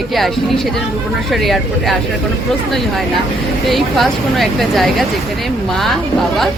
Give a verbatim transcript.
আসিনি, সেজন্য ভুবনেশ্বর এয়ারপোর্টে আসার কোনো প্রশ্নই হয় না। তো এই ফার্স্ট কোনো একটা জায়গা যেখানে মা বাবা